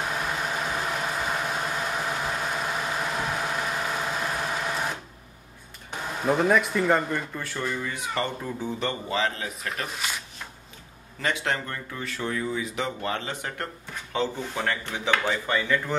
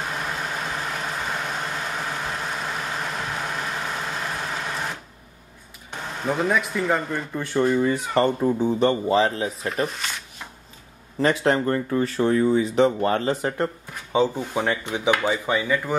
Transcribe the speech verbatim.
Now the next thing I'm going to show you is how to do the wireless setup. Next I'm going to show you is the wireless setup, how to connect with the Wi-Fi network.